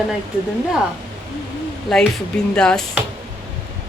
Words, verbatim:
ಏನಾಗ್ತದಂದ್ರೆ life ಬಿಂದಾಸ್